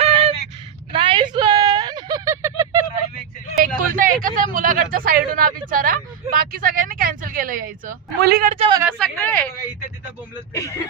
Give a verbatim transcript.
Nice one. एकुलता एकच आहे मुलाकडच्या साईडून हा बिचारा, बाकी सगळ्यांनी कॅन्सल केलं यायचं. मुलीकडच्या बघा सगळे